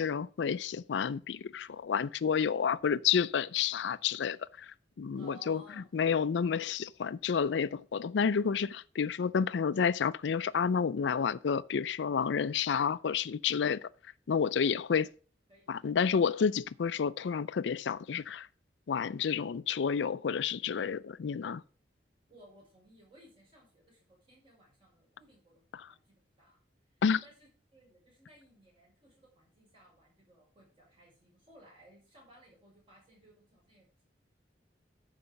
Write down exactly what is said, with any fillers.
人会喜欢比如说玩桌游啊或者剧本杀之类的，嗯，我就哦。没有那么喜欢这类的活动。但是如果是比如说跟朋友在一起，然后朋友说啊，那我们来玩个比如说狼人杀或者什么之类的，那我就也会玩。但是我自己不会说突然特别想就是玩这种桌游或者是之类的。你呢？我我同意，我以前上学的时候，天天晚上的固定活动就是玩剧本杀，但是对也就是那一年特殊的环境下玩这个会比较开心。后来上班了以后就发现这个东西好像也